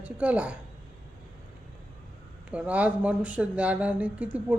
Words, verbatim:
ची कला आहे. पण आज मनुष्य ज्ञानाने किती पुढे